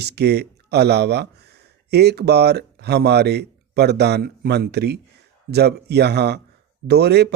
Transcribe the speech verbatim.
इसके अलावा एक बार हमारे प्रधानमंत्री जब यहाँ दौरे पर